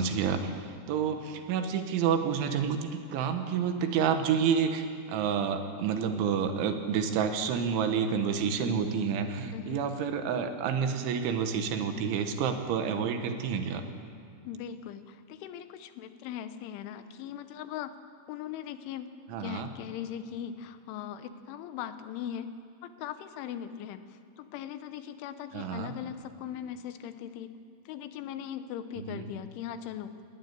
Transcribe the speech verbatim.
समझ गया। तो मैं आपसे एक चीज़ और पूछना चाहूँगा कि काम के वक़्त क्या आप जो ये अ, मतलब अ, डिस्ट्रैक्शन वाली कन्वर्सेशन होती हैं हुँ, हुँ। या फिर अ, अननेसेसरी कन्वर्सेशन होती है, इसको आप अवॉइड करती हैं क्या? बिल्कुल। देखिए मेरे कुछ मित्र ऐसे हैं ना कि मतलब उन्होंने देखिए हाँ, कह हाँ। कह लीजिए कि अ, इतना वो बातूनी है और काफ़ी सारे मित्र हैं। तो पहले तो देखिए क्या था कि हाँ, हाँ। अलग-अलग सबको मैं मैसेज करती थी। फिर देखिए मैंने एक ग्रुप ही हुँ, कर हुँ। दिया कि हाँ, चलो